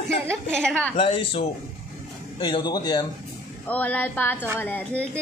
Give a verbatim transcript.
Pera. La isu. Eh, daw ko diyan. Oh, wala pa to ulit.